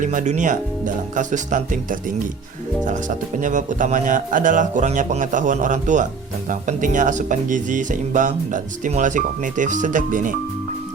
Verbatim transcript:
lima dunia dalam kasus stunting tertinggi. Salah satu penyebab utamanya adalah kurangnya pengetahuan orang tua tentang pentingnya asupan gizi seimbang dan stimulasi kognitif sejak dini.